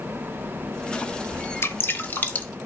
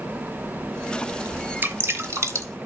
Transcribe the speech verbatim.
(no speech)